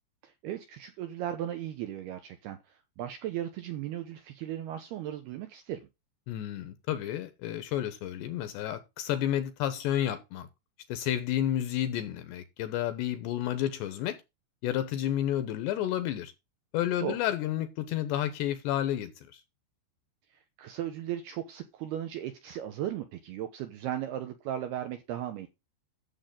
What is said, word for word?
Evet, küçük ödüller bana iyi geliyor gerçekten. Başka yaratıcı mini ödül fikirlerin varsa onları da duymak isterim. Hımm, tabii. Eee, şöyle söyleyeyim, mesela kısa bir meditasyon yapmak, işte, sevdiğin müziği dinlemek ya da bir bulmaca çözmek yaratıcı mini ödüller olabilir. Böyle Doğru. ödüller günlük rutini daha keyifli hâle getirir. Kısa ödülleri çok sık kullanınca etkisi azalır mı peki? Yoksa düzenli aralıklarla vermek daha mı iyi?